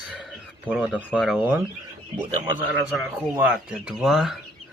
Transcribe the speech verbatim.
Порода фараон. Будемо зараз рахувати. Два,